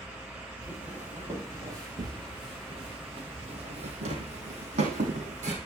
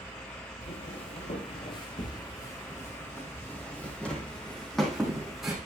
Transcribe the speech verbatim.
(no speech)